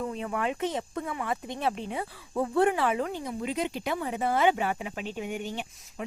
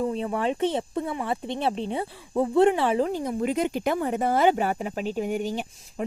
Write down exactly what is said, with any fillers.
என் வாழ்க்கையை எப்பங்க மாற்றுவீங்க அப்படின்னு ஒவ்வொரு நாளும் நீங்கள் முருகர்கிட்ட மனதார பிரார்த்தனை பண்ணிட்டு வந்துடுவீங்க.